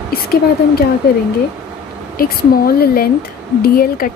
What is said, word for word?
इसके बाद हम क्या करेंगे, एक small length D L cut